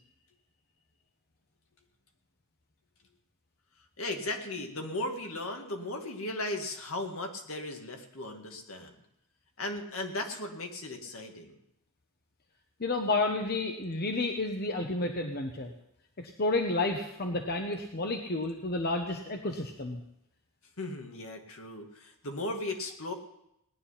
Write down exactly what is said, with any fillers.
Yeah, exactly. The more we learn, the more we realize how much there is left to understand. And and that's what makes it exciting. You know, biology really is the ultimate adventure, exploring life from the tiniest molecule to the largest ecosystem. Yeah, true. The more we explore